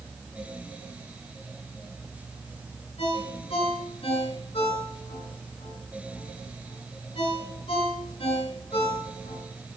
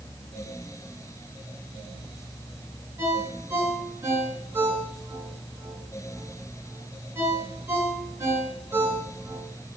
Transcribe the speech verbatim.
(no speech)